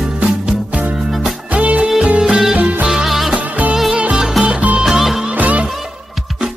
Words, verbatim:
(no speech)